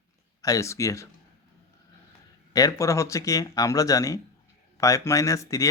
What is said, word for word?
I square. এরপরে হচ্ছে কি আমরা জানি ফাইভ মাইনাস থ্রি